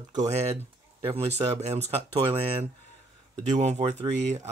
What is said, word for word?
go ahead, definitely sub M's Toyland, the Do one four three.